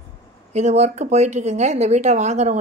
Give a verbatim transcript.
இது ஒர்க்கு போயிட்டுருக்குங்க. இந்த வீட்டை வாங்குறவங்க